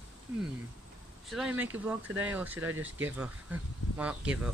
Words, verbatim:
Hmm. Should I make a vlog today or should I just give up? Well, not give up.